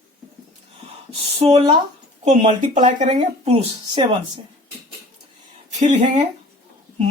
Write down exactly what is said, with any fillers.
सोलह को मल्टीप्लाई करेंगे पुरुष सेवन से, फिर लिखेंगे